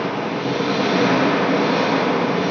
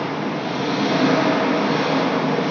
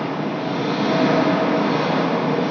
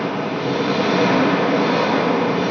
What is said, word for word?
(no speech)